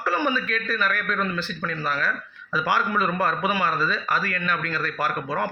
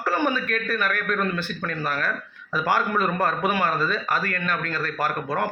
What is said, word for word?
மக்களும் வந்து கேட்டு நிறைய பேர் வந்து மெசேஜ் பண்ணியிருந்தாங்க. அது பார்க்கும்போது ரொம்ப அற்புதமாக இருந்தது. அது என்ன அப்படிங்கிறதை பார்க்க போகிறோம்.